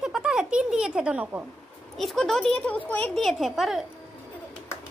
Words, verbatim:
पता है तीन दिए थे दोनों को, इसको दो दिए थे, उसको एक दिए थे, पर